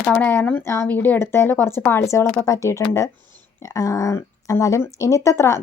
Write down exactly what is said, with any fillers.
തവണ കാരണം വീഡിയോ എടുത്തതിൽ കുറച്ച് പാളിച്ചകളൊക്കെ പറ്റിയിട്ടുണ്ട്. എന്നാലും ഇനിത്തെ